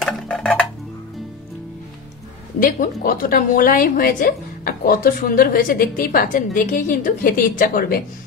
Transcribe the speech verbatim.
দেখুন কতটা মোলায়েম হয়েছে আর কত সুন্দর হয়েছে, দেখতেই পাচ্ছেন, দেখেই কিন্তু খেতে ইচ্ছা করবে।